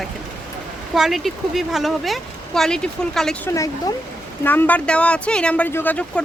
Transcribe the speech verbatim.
দেখেন কোয়ালিটি খুবই ভালো হবে, কোয়ালিটি ফুল কালেকশন একদম। নাম্বার দেওয়া আছে, এই নাম্বারে যোগাযোগ